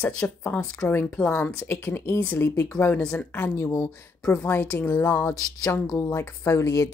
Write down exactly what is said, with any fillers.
such a fast-growing plant, it can easily be grown as an annual, providing large jungle-like foliage.